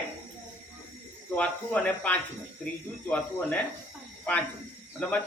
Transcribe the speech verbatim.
ચોથું અને પાંચમું, ત્રીજું ચોથું અને પાંચમું. મતલબ